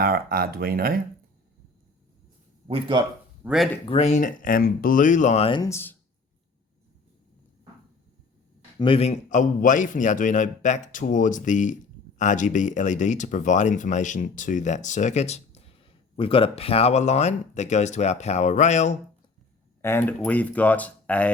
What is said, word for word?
our Arduino. We've got red, green, and blue lines moving away from the Arduino back towards the R G B L E D to provide information to that circuit. We've got a power line that goes to our power rail, and we've got a